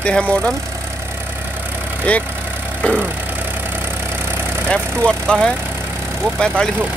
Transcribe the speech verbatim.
है मॉडल। एक F two आता है वो पैंतालीस